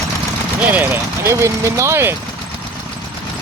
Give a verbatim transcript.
เนี่ยเนี่ยอันนี้วินวินน้อยเนี่ย